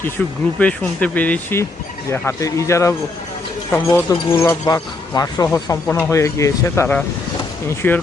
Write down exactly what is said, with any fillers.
কিছু গ্রুপে শুনতে পেরেছি যে হাতের ইজারা সম্ভবত গোলাপবাগ মাঠ সহ সম্পন্ন হয়ে গিয়েছে। তারা ইনশিওর